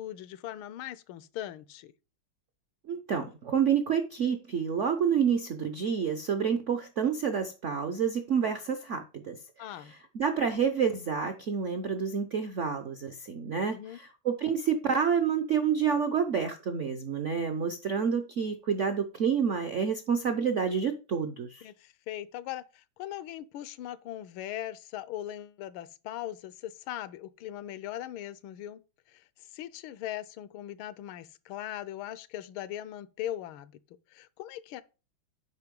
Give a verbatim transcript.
de forma mais constante? Então, combine com a equipe logo no início do dia sobre a importância das pausas e conversas rápidas. Ah, Dá para revezar quem lembra dos intervalos, assim, né? uhum. O principal é manter um diálogo aberto mesmo, né? Mostrando que cuidar do clima é responsabilidade de todos. Perfeito. Agora, quando alguém puxa uma conversa ou lembra das pausas, você sabe, o clima melhora mesmo, viu? Se tivesse um combinado mais claro, eu acho que ajudaria a manter o hábito. Como é que é?